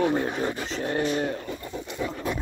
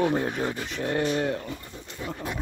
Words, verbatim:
Romeo, you're the shell.